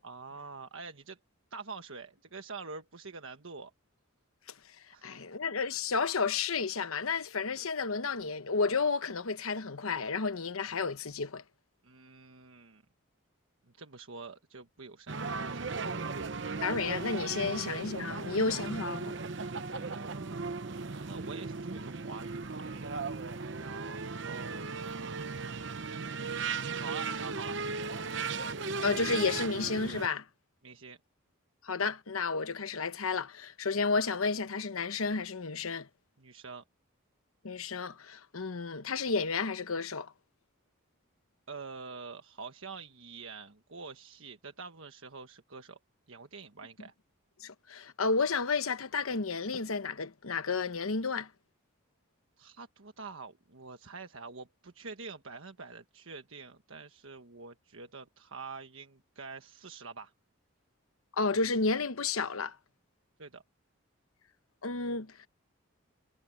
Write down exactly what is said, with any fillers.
啊，哎呀，你这大放水，这跟上一轮不是一个难度。哎，那小小试一下嘛。那反正现在轮到你，我觉得我可能会猜得很快，然后你应该还有一次机会。嗯，你这么说就不友善。达瑞啊，那你先想一想，你又想好？那我也是注意华语吧。好了，想好了。呃，就是也是明星是吧？明星。好的，那我就开始来猜了。首先我想问一下，他是男生还是女生？女生。女生。嗯，他是演员还是歌手？呃，好像演过戏，但大部分时候是歌手，演过电影吧应该。呃，我想问一下，他大概年龄在哪个哪个年龄段？他多大？我猜猜，我不确定，百分百的确定，但是我觉得他应该四十了吧。哦，就是年龄不小了。对的。嗯，